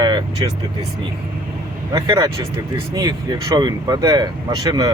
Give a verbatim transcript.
чистити сніг. Нахера чистити сніг, якщо він паде, машина